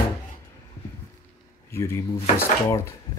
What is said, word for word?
you remove this part